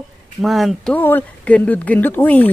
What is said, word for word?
mantul, gendut-gendut. Wih,